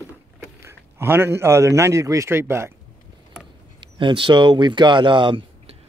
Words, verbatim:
one hundred, uh, they're ninety degrees straight back. And so we've got um,